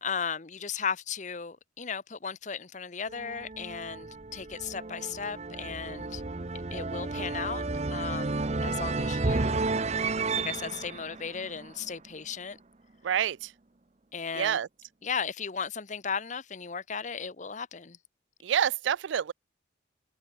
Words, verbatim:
Um, you just have to, you know, put one foot in front of the other and take it step by step, and it will pan out, um, as long as you, like I said, stay motivated and stay patient. Right. And Yes. yeah, if you want something bad enough and you work at it, it will happen. Yes, definitely.